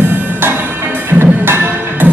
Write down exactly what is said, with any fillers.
(no speech)